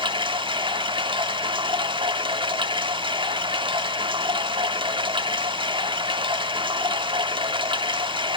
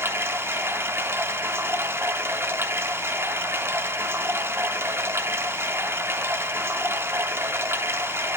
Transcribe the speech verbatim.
(no speech)